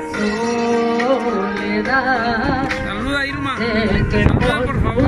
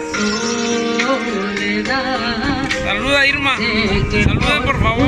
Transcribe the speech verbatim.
Saluda, Irma. Saluda, por favor.